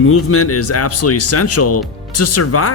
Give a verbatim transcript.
Movement is absolutely essential to survive.